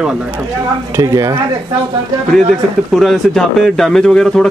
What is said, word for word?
वाला है। ठीक है, फिर ये देख सकते पूरा जैसे जहाँ पे डैमेज वगैरह थोड़ा